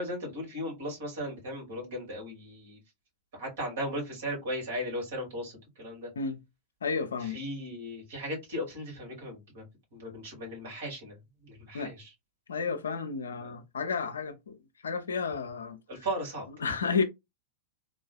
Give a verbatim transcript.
زي ما أنت بتقول في OnePlus مثلًا بتعمل موبايلات جامدة أوي، حتى عندها موبايلات في سعر كويس عادي اللي هو السعر المتوسط والكلام ده. إمم، أيوه فاهمك. في في حاجات كتير أوي بتنزل في أمريكا ما بتج ما بت ما بنش ما نلمحهاش هنا، ما لأ، بنلمحهاش. أيوه فعلًا، يا حاجة حاجة حاجة فيها الفقر صعب. أيوه.